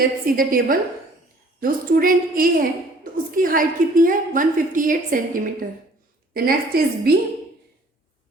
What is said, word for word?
Let's see the table. जो student ए है तो उसकी हाइट कितनी है, one fifty eight centimetre. The next is B,